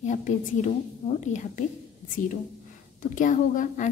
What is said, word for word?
यहाँ पे ज़ीरो और यहाँ पे ज़ीरो, तो क्या होगा